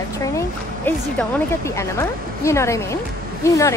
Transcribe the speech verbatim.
training is you don't want to get the enema. You know what I mean? You know what I mean?